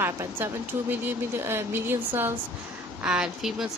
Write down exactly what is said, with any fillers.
five point seven two million, million, uh, million cells, and female